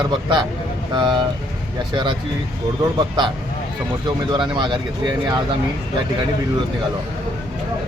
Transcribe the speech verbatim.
बघता या शहराची घोडदौड बघता समोरच्या उमेदवाराने माघार घेतली आणि आज आम्ही या ठिकाणी बिनविरोध निघालो.